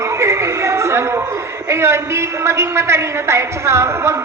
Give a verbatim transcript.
Ayun, di maging matalino tayo, tsaka wag